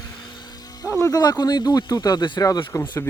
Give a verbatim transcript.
Але далеко не йдуть тут, а десь рядышком собі.